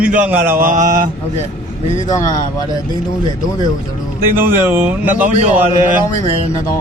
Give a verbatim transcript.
ပြီးတော့ငါတော့ဟာဟုတ်ကဲ့ပြီးတော့ငါဗါတယ်သိန်းသုံးဆယ်သုံးဆယ်ကိုကျွန်တော်သိန်းသုံးဆယ်ကိုနှစ်သောင်းကျော်ရတယ်နှစ်သောင်းမိမယ်နှစ်သောင်း